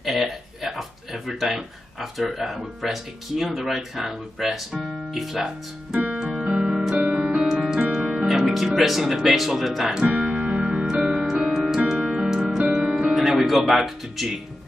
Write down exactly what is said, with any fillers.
uh, every time after uh, we press a key on the right hand, we press E flat. And we keep pressing the bass all the time. And then we go back to G.